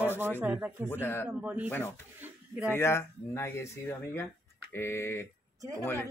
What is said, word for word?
Hermosa, verdad que sí, tan bonito. Bueno, Frida, nada que decir, amiga. Eh, como